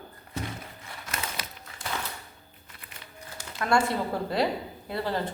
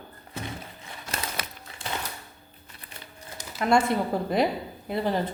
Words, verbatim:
அன்னாசி மொக்கு இருக்குது, இது கொஞ்சம்